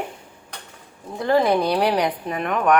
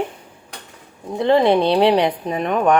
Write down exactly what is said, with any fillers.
ఇందులో నేను ఏమేమి వేస్తున్నానో వా